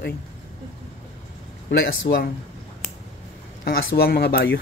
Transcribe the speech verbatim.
Kulay aswang. Ang aswang mga bayo.